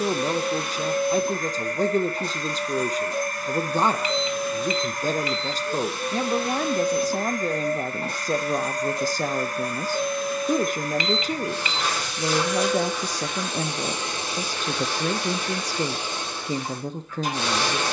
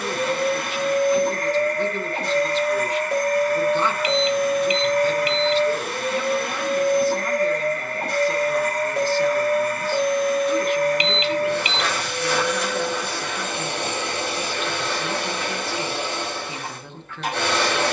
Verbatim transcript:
medical check, I think that's a regular piece of inspiration. Of a guy you can bet on the best boat. Number one doesn't sound very inviting, said Rob with a sour grimace. Here's your number two. Ray held out the second envelope. To the Blue Lincoln State, came the little colonel note.